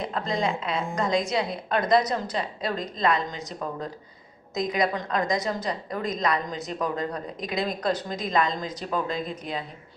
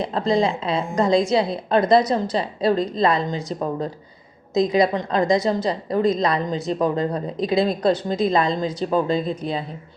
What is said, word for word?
आपल्याला घालायची आहे अर्धा चमचा एवढी लाल मिरची पावडर. तर इकडे आपण अर्धा चमचा एवढी लाल मिरची पावडर घालूया. इकडे मी काश्मीरी लाल मिरची पावडर घेतली आहे.